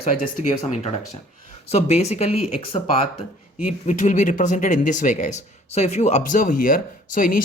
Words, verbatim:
So I just gave some introduction. So basically X path, it, it will be represented in this way, guys. So if you observe here, so initially